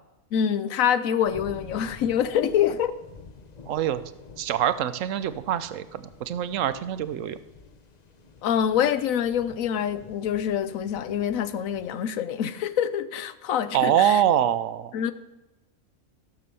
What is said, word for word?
嗯，他比我游泳游游的厉害。哦呦，小孩儿可能天生就不怕水，可能我听说婴儿天生就会游泳。嗯，我也听说婴婴儿就是从小，因为他从那个羊水里面泡着。哦，嗯